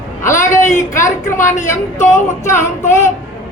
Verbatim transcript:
అలాగే ఈ కార్యక్రమాన్ని ఎంతో ఉత్సాహంతో